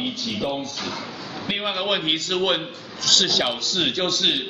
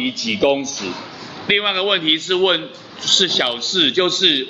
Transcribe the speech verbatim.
几公尺。另外一个问题是问是小事，就是